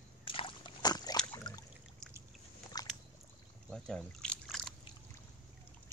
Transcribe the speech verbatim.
Quá trời luôn.